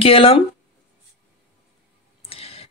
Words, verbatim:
কি এলাম